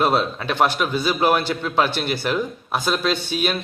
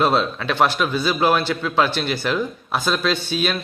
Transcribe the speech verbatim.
బ్లవర్ అంటే first whistle బ్లవర్ అని చెప్పి పరిచయం చేశారు. అసలు పేరు సిఎన్